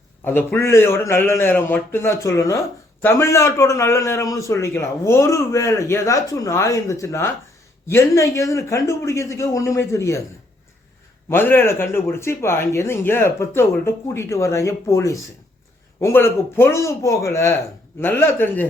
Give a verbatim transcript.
அந்த பிள்ளையோட நல்ல நேரம் மட்டும்தான் சொல்லணும். தமிழ்நாட்டோட நல்ல நேரம்னு சொல்லிக்கலாம். ஒரு வேளை ஏதாச்சும் ஒன்று ஆயிருந்துச்சுன்னா என்ன ஏதுன்னு கண்டுபிடிக்கிறதுக்கே ஒன்றுமே தெரியாது. மதுரையில் கண்டுபிடிச்சி இப்போ அங்கேருந்து இங்கே பெற்றவங்கள்ட்ட கூட்டிகிட்டு வர்றாங்க போலீஸு. உங்களுக்கு பொழுது போகலை, நல்லா தெரிஞ்சு